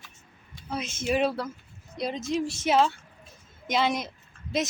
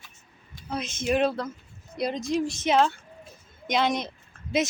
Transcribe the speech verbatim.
Ay yoruldum. Yorucuymuş ya. Yani beş